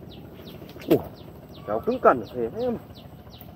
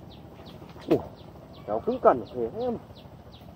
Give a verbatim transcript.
Uh, jauh kan, saya